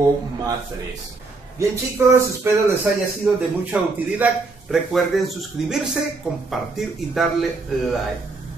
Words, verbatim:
más tres. Bien chicos, espero les haya sido de mucha utilidad. Recuerden suscribirse, compartir y darle like.